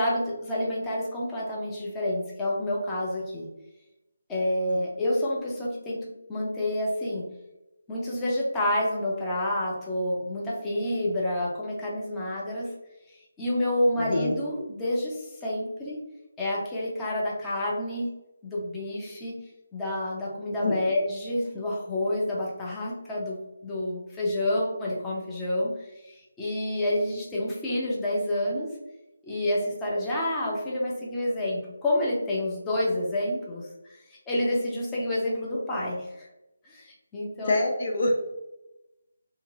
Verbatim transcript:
hábitos alimentares completamente diferentes, que é o meu caso aqui. Eh, eu sou uma pessoa que tento manter, assim, muitos vegetais no meu prato, muita fibra, comer carnes magras. E o meu Uhum. marido, desde sempre, é aquele cara da carne, do bife, da da comida vege, do arroz, da batata, do do feijão, ele come feijão. E a gente tem um filho de dez anos, e essa história de: "Ah, o filho vai seguir o exemplo". Como ele tem os dois exemplos, ele decidiu seguir o exemplo do pai. Então Sério?